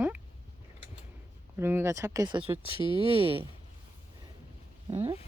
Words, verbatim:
응? 구름이가 착해서 좋지. 응?